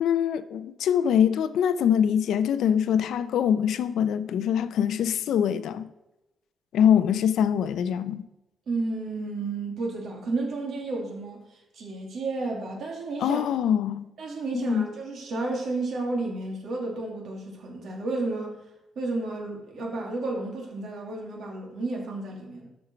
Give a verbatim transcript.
嗯，这个维度那怎么理解？就等于说它跟我们生活的，比如说它可能是四维的，然后我们是三维的，这样吗？嗯，不知道，可能中间有什么结界吧。但是你想，哦，但是你想啊，嗯，就是十二生肖里面所有的动物都是存在的，为什么为什么要把如果龙不存在的话，为什么要把龙也放在里面呢？